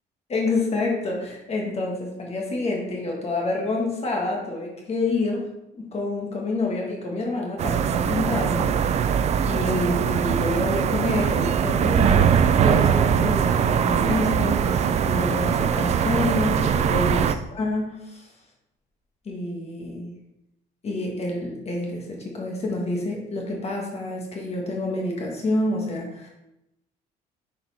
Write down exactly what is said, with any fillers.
Exacto. Entonces, al día siguiente, yo toda avergonzada, tuve que ir con con mi novio y con mi hermana a su santa casa, y y yo iba a hablar con él, él iba a hablar conmigo, y a los cuatro nos sentamos listos, y luego nos sentamos con él, luego con su hermana, y y el el ese chico este nos dice: "Lo que pasa es que yo tengo medicación, o sea,